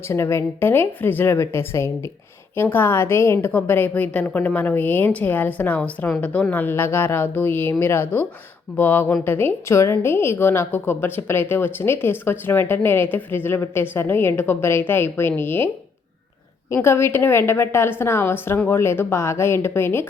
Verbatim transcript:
వచ్చిన వెంటనే ఫ్రిడ్జ్లో పెట్టేసేయండి. ఇంకా అదే ఎండు కొబ్బరి అయిపోయింది అనుకోండి, మనం ఏం చేయాల్సిన అవసరం ఉండదు, నల్లగా రాదు, ఏమీ రాదు, బాగుంటుంది. చూడండి, ఇగో నాకు కొబ్బరి చిప్పలు అయితే వచ్చినాయి. తీసుకొచ్చిన వెంటనే నేనైతే ఫ్రిడ్జ్లో పెట్టేశాను. ఎండు కొబ్బరి అయితే అయిపోయినాయి. ఇంకా వీటిని ఎండబెట్టాల్సిన అవసరం కూడా లేదు, బాగా ఎండిపోయినాయి.